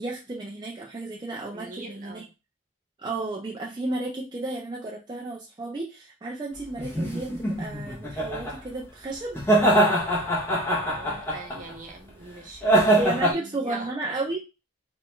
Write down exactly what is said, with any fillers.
يخت من هناك او حاجه زي كده، او مركب من جميل هناك. اه. اه بيبقى في مراكب كده، يعني انا جربتها انا واصحابي. عارفه انتي المراكب اللي هي بتبقى متحوطه كده بخشب؟ اه يعني مش هي مراكب يخت. صغننه قوي.